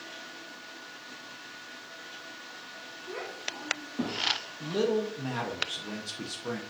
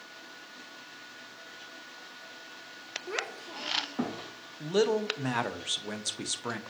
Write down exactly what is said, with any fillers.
Little matters whence we spring.